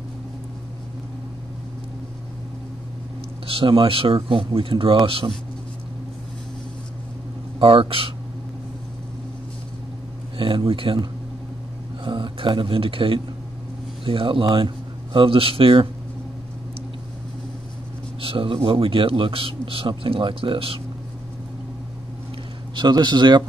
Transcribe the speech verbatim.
the semicircle. We can draw some arcs, and we can uh, kind of indicate the outline of the sphere so that what we get looks something like this. So this is the upper